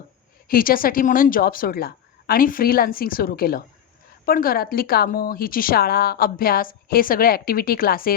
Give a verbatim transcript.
हिच्यासाठी म्हणून जॉब सोडला आणि फ्रीलान्सिंग सुरू केलं. पण घरातली कामं, हिची शाळा, अभ्यास, हे सगळे ॲक्टिव्हिटी क्लासेस